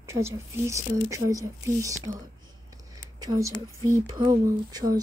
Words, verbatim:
Charizard V-Star, Charizard V-Star, Charizard V promo, Charizard